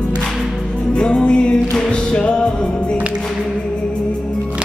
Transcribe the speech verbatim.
I know you can show me